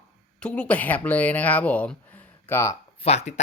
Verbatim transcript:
ทุกๆแบบเลยนะครับผมก็ฝากติดตาม